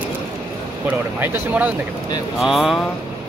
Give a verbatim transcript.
これ俺毎年もらうんだけどね。ああ。